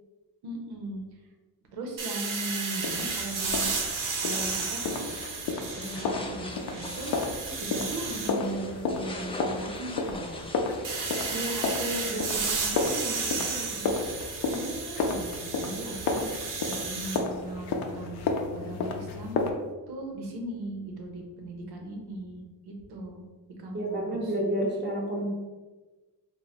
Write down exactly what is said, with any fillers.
Mhm. Terus yang paling, eee, apa, menyesalkan juga itu, kita tuh bikin video lagi gitu loh, Kak. Kayak aku bikin konten itu juga niat banget gitu. Ini aku lagi mengenal tentang agama Islam tuh di sini gitu, di pendidikan ini, gitu, di Ya karena kampus. belajar secara kom